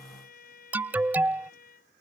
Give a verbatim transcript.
(no speech)